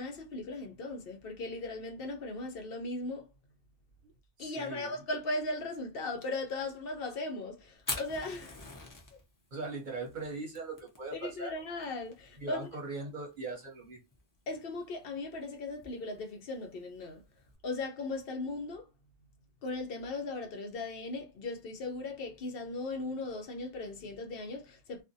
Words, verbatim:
de esas películas entonces, porque literalmente nos ponemos a hacer lo mismo y sí. ya sabemos cuál puede ser el resultado, pero de todas formas lo hacemos. O sea... O sea, literal predice lo que puede pasar literal. y van o sea, corriendo y hacen lo mismo. Es como que a mí me parece que esas películas de ficción no tienen nada. O sea, como está el mundo con el tema de los laboratorios de A D N, yo estoy segura que quizás no en uno o dos años, pero en cientos de años se